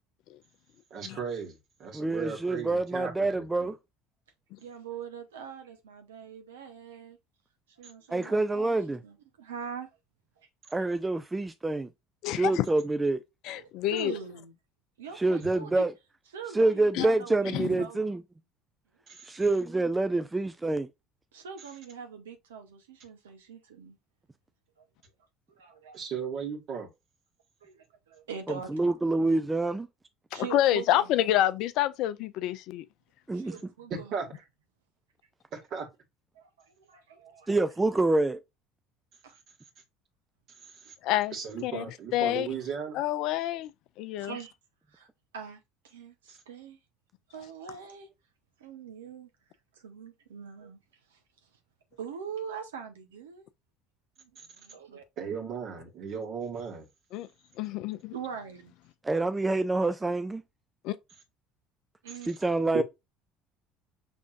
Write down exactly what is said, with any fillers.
That's crazy. That's real, real shit, crazy bro. That's my daddy, bro. Gamble with a thought, that's my baby. Hey, cousin London. Huh? I heard your feet stink. She'll told me that. Bitch. She was just back. She was just back trying to me that too. She said, let it feet stink. She'll don't even have a big toe, so she shouldn't say shit to me. Shit, where you from? From Toluca, Louisiana. Clutch, I'm finna get out, bitch. Stop telling people this shit. She a fluker rat. I so can't from, stay away. Yeah. I can't stay away from you to love. Ooh, that sounded good. In your mind, in your own mind. Right. Hey, don't be hating on her singing. Mm. She sound like